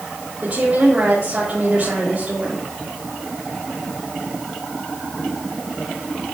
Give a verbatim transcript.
The two men in red stopped on either side of this door.